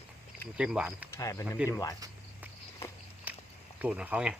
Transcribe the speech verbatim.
น้ำจิ้มหวานใช่เป็นน้ำจิ้มหวานสูตรของเขาไง